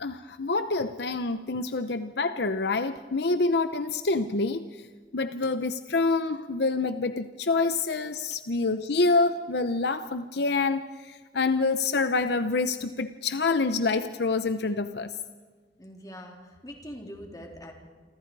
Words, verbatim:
What do you think? Things will get better, right? Maybe not instantly, but we'll be strong, we'll make better choices, we'll heal, we'll laugh again, and we'll survive every stupid challenge life throws in front of us. Yeah, we can do that.